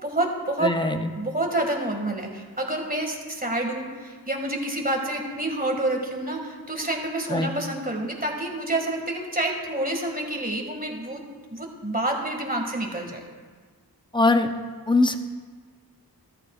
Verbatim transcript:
बहुत, बहुत, राइट। बहुत ज़्यादा नॉर्मल है। अगर मैं स सैड हूँ या मुझे किसी बात से इतनी हर्ट हो रखी हूँ ना, तो उस टाइम पे मैं सोना राइट। पसंद करूँगी, ताकि मुझे ऐसा लगता है कि चाहे थोड़े समय के लिए ही वो मे वो वो बात मेरे दिमाग से निकल जाए। और उन